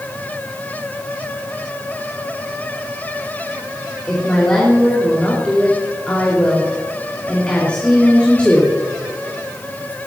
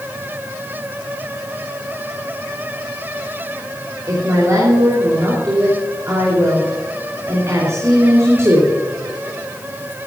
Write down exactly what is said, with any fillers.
If my landlord will not do it, I will. And add steam engine too.